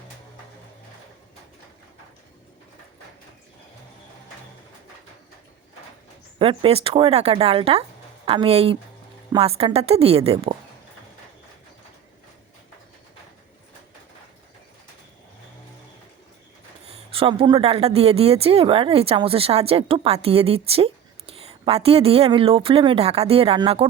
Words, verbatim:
এবার পেস্ট করে রাখা ডালটা আমি এই মাঝখানটাতে দিয়ে দেব। সম্পূর্ণ ডালটা দিয়ে দিয়েছি। এবার এই চামচের সাহায্যে একটু পাতিয়ে দিচ্ছি। পাতিয়ে দিয়ে আমি লো ফ্লেমে ঢাকা দিয়ে রান্না করব।